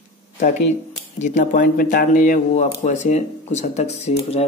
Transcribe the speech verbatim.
ताकि जितना पॉइंट में तार नहीं है वो आपको ऐसे कुछ हद तक सेफ हो जाए।